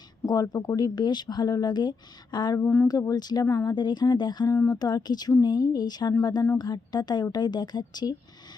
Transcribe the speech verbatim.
গল্প করি, বেশ ভালো লাগে। আর বনুকে বলছিলাম আমাদের এখানে দেখানোর মতো আর কিছু নেই, এই সান বাঁধানো ঘাটটা, তাই ওটাই দেখাচ্ছি।